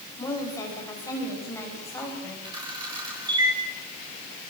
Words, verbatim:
Mul sai seda sandwich näiteks auto.